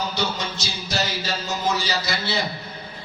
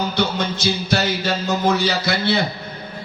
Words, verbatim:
untuk mencintai dan memuliakannya.